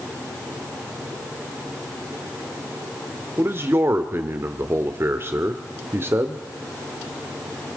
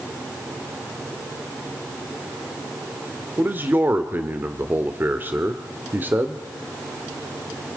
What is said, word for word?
"What is your opinion of the whole affair, sir?" he said.